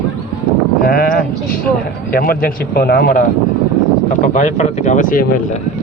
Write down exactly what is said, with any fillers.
Emergency phone. ஆமாடா, அப்போ பயப்படுறதுக்கு அவசியமே இல்லை.